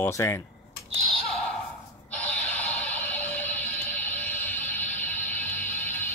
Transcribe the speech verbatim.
波聲。